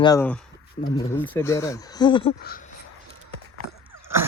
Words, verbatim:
ಕಾದು ನಮ್ಮ ರೂಲ್ಸೇ ಬೇರೆ.